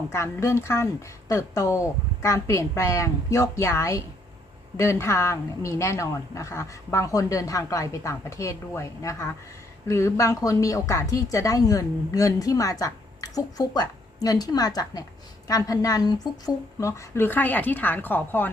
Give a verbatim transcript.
ของการเลื่อนขั้นเติบโตการเปลี่ยนแปลงโยกย้ายเดินทางมีแน่นอนนะคะบางคนเดินทางไกลไปต่างประเทศด้วยนะคะหรือบางคนมีโอกาสที่จะได้เงินเงินที่มาจากฟุกฟุกอ่ะเงินที่มาจากเนี่ยการพนันฟุกฟุกเนาะหรือใครอธิษฐานขอพร